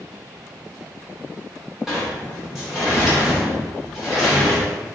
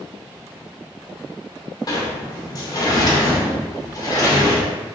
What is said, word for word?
(no speech)